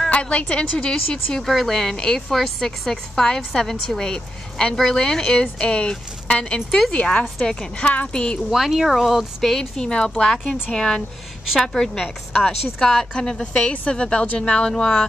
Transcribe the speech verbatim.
I'd like to introduce you to Berlin, A four six six five seven two eight. And Berlin is a an enthusiastic and happy one-year-old spayed female black and tan shepherd mix. Uh, she's got kind of the face of a Belgian Malinois,